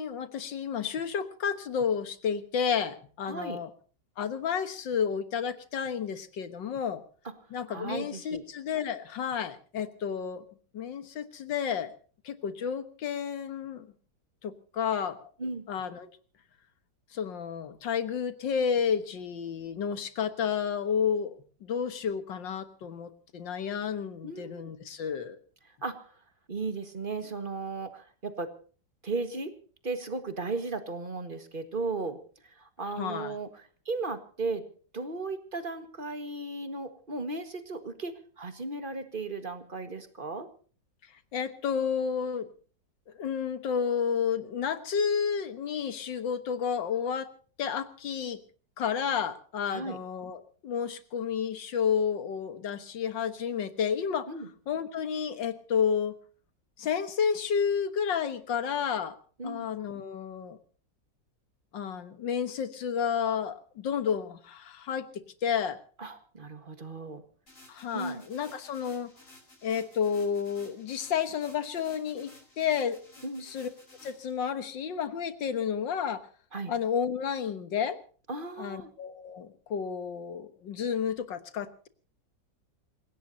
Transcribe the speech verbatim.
私、今就職活動をしていて、あはい。の、アドバイスをいただきたいんですけれども、あ、なんかはい、面ぜひ。接ではい、えっと、面接で結構条件とか、うん。あの、その、待遇提示の仕方をどうしようかなと思って悩んでるんうん。です。あ、いいですね。その、やっぱ提示ってすごく大事だと思うんですけど、あはい。の、今ってどういった段階の、もう面接を受け始められている段階ですか？えっと、うんと、夏に仕事が終わって、秋から、あはい。の、申込書を出し始めて、今うん。ほんとに、えっと、先々週ぐらいから、うん。あのあの、面接がどんどん入ってきてあ、なるほど。うん。はい。なんかその、えっと、実際その場所に行ってうん。する面接もあるし、今増えているのが、はい。あの、オンラインで、ああの、あ。こう、Zoom とか使って